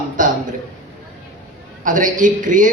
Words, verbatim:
ಅಂತ ಅಂದ್ರೆ. ಆದರೆ ಈ ಕ್ರಿಯೆ